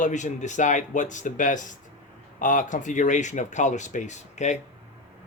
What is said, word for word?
television decide what's the best uh, configuration of color space. Okay.